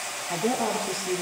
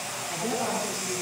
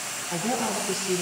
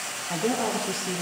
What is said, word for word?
Ada orang muslim